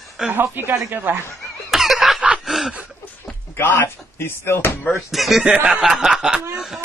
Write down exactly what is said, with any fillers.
I hope you got a good laugh. God, he's still immersed in it.